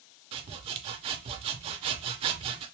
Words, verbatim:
(no speech)